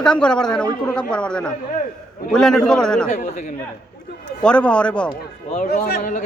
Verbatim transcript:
কাম করা পারবে না, ওই কোনো কাম করা পারবে না, ওই লাইনে ঢুকা পারবে না। পরে পাও, পরে পাও।